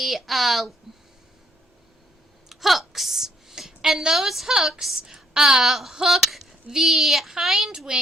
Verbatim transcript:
uh, hooks, and those hooks uh, hook the hind wing